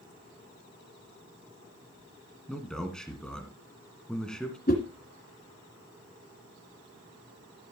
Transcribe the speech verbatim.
No doubt, she thought, when the ships...